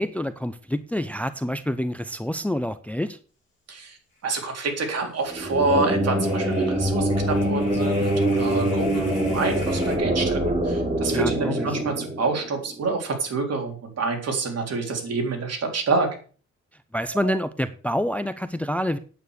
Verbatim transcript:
Oder Konflikte, ja, zum Beispiel wegen Ressourcen oder auch Geld? Also Konflikte kamen oft vor, etwa zum Beispiel, wenn Ressourcen knapp worden sind oder Gruppen um Einfluss oder Geld stritten. Das Ja, führte nämlich glaube ich. manchmal zu Baustopps oder auch Verzögerungen und beeinflusste natürlich das Leben in der Stadt stark. Weiß man denn, ob der Bau einer Kathedrale